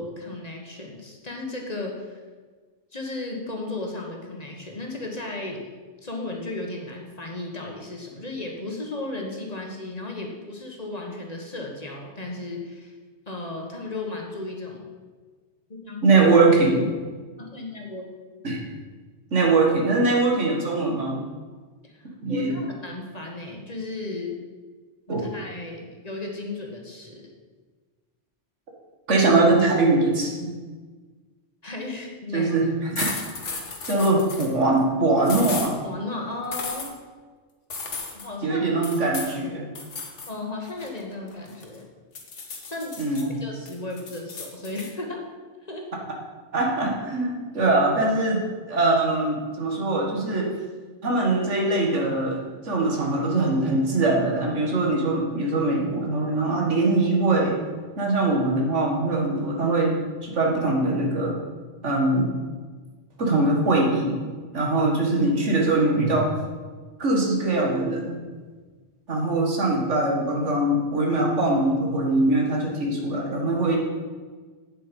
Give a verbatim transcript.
connections，但是这个就是工作上的 connection， 那这个在中文就有点难翻译到底是什么，就是也不是说人际关系，然后也不是说完全的社交，但是呃，他们就蛮注意这种 networking。networking， 那 networking 有中文吗？我觉得很难翻诶、欸，就是不太有一个精准的词。可以想到一个台语的词，台语就是叫做“玩玩弄”，玩弄哦，有一点那种感觉。哦，好像有点那种感觉，但嗯，这个词我也不是很熟，所以。对啊，但是嗯，怎么说，就是他们这一类的这种的场合都是很很自然的。比如说，你说，比如说美国，他会说啊联谊会，那像我们的话，会有很多，他会举办不同的那个嗯不同的会议，然后就是你去的时候，你遇到各式各样的人。然后上礼拜我刚刚我原本要报名一个会议，因为他就提出来，然后会